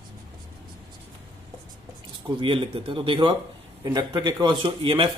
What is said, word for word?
इसको V L लिख देते हैं। तो देख रहे हो आप इंडक्टर के क्रॉस जो ईएमएफ